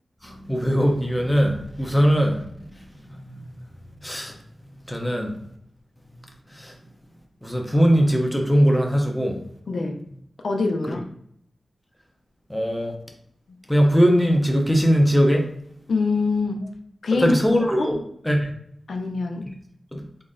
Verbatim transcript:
오백억이면은 우선은 저는 우선 부모님 집을 좀 좋은 걸로 하나 사주고. 네. 어디로요? 어 그냥 부모님 지금 계시는 지역에. 음. 어차피 서울로. 네. 아니면